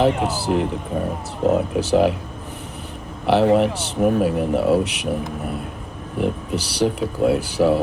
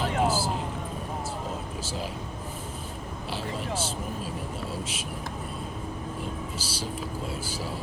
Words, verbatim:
I could see the currents flow because I, I went swimming in the ocean, uh, the Pacific way, so